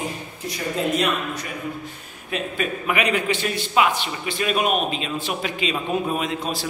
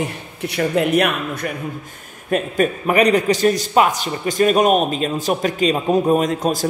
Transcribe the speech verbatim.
che cervelli hanno, cioè, per, magari per questioni di spazio, per questioni economiche, non so perché, ma comunque come, come se